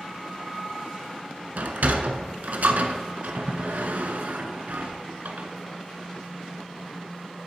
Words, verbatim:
(no speech)